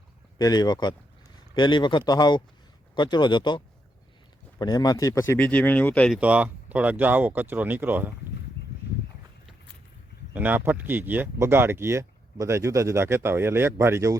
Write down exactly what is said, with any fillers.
પહેલી વખત પહેલી વખત તો હાવ કચરો જ હતો, પણ એમાંથી પછી બીજી વીણી ઉતારી તો આ થોડાક જો આવો કચરો નીકળો છે. અને આ ફટકી કીએ, બગાડ કીએ, બધા જુદા જુદા કહેતા હોય, એટલે એક ભારી જેવું